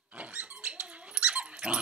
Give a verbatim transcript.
(no speech)